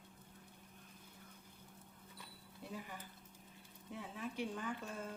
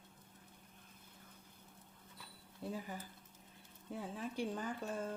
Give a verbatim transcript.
นี่นะคะเนี่ยน่ากินมากเลย